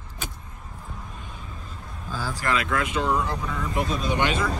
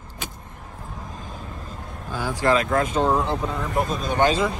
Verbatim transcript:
Uh, it's got a garage door opener built into the visor.